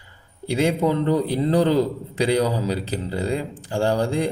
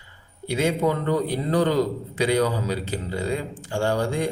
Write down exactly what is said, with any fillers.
இதே போன்று இன்னொரு பிரயோகம் இருக்கின்றது. அதாவது